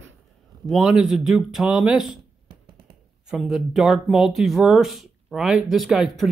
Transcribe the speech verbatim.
One is a Duke Thomas from the Dark Multiverse, right? This guy's pretty